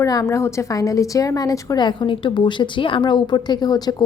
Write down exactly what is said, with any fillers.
আমরা হচ্ছে finally chair manage করে এখন একটু বসেছি। আমরা উপর থেকে হচ্ছে